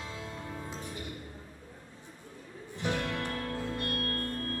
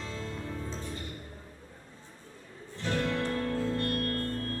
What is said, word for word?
(no speech)